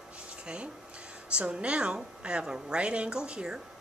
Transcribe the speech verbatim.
Okay, so now I have a right angle here,